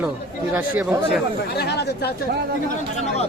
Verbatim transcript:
তিরাশি এবং